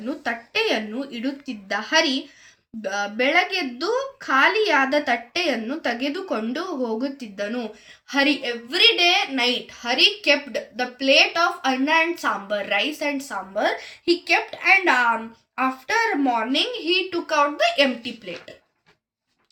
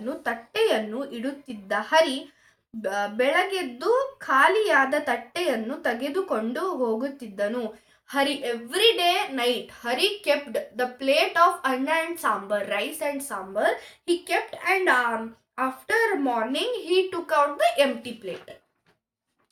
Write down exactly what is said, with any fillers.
ತಟ್ಟೆಯನ್ನು ಇಡುತ್ತಿದ್ದ ಹರಿ ಬೆಳಗೆದ್ದು ಖಾಲಿಯಾದ ತಟ್ಟೆಯನ್ನು ತೆಗೆದುಕೊಂಡು ಹೋಗುತ್ತಿದ್ದನು. ಹರಿ every day night Hari kept the plate of ಅನ್ನ and sambar, rice and sambar he kept, and um, after morning he took out the empty plate.